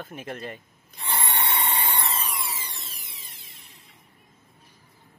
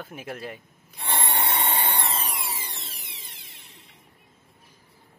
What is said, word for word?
निकल जाए।